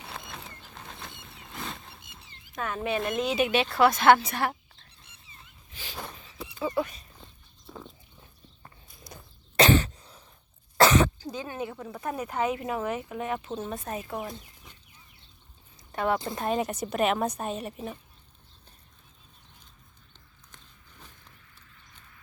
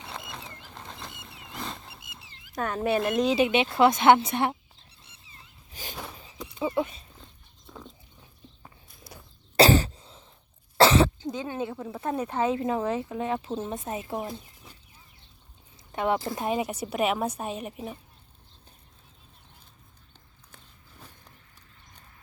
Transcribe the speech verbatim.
อ่านแม่นอลีเด็กๆขอสามซักดินนี่ก็เพิ่นบ่ทันได้ไถพี่น้องเอ้ยก็เลยเอาพุ่นมาใส่ก่อนแต่ว่าเพิ่นไถแล้วก็สิบ่ได้เอามาใส่แหละพี่น้อง